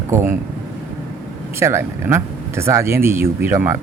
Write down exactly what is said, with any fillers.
ကုန်ဖြတ်လိုက်မယ်ဗျာနော်တစားချင်းဒီယူပြီးတော့မှ